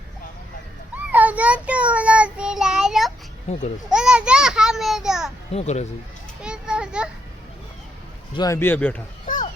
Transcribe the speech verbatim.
શું કરે શું કરે છે જો અહીં બે બેઠા